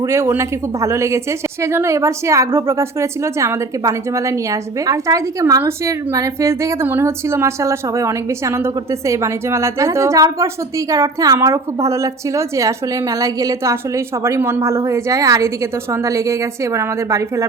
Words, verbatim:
ঘুরে ওর নাকি খুব ভালো লেগেছে, সেজন্য এবার সে আগ্রহ প্রকাশ করেছিল যে আমাদেরকে বাণিজ্য মেলায় নিয়ে আসবে। আর চারিদিকে মানুষের মানে ফেস দেখে তো মনে হচ্ছিল মাশাআল্লাহ সবাই অনেক বেশি আনন্দ করতেছে এই বাণিজ্য মেলাতে। তো যাওয়ার পর সত্যিকার অর্থে আমারও খুব ভালো লাগছিল যে আসলে মেলায় গেলে তো আসলে সবারই মন ভালো হয়ে যায়। আর এদিকে তো সন্ধ্যা লেগে গেছে, এবার আমাদের বাড়ি ফেরার